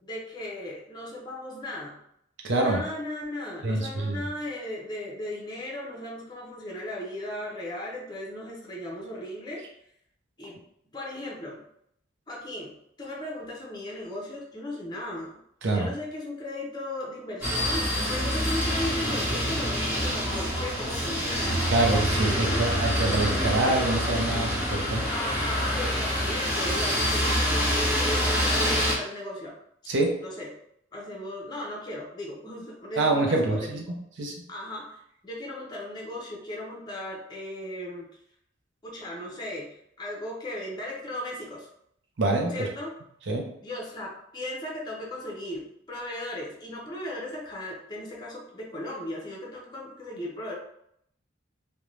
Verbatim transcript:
de que no sepamos nada. Claro, Nada, nada, nada. No sí, sabemos sí. nada de, de, de dinero, no sabemos cómo funciona la vida real, entonces nos estrellamos horrible. Y, por ejemplo, aquí, tú me preguntas a mí de negocios, yo no sé nada. Yo no Claro, sé qué es un crédito de inversión, yo no sé qué es un crédito de inversión, pero no, pero no sé cómo funciona. claro, sí, es que hay que radicar algo, no sabe nada al respecto. Ajá, exactamente. Y así como que podemos empezar un negocio. No ¿Sí? sé, hacemos, no, no quiero, digo, Ah, un ejemplo, sí, sí, hipotético. sí, sí. Ajá, yo quiero montar un negocio, quiero montar, eh, pucha, no sé, algo que venda electrodomésticos, Vale, ¿cierto? perfecto, sí. Diosa, piensa que tengo que conseguir proveedores, y no proveedores de acá, en este caso de Colombia, sino que tengo que conseguir proveedores